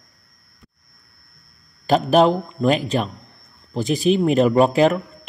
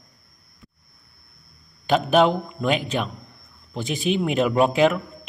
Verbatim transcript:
Tak daw no ek jang. Posisi middle blocker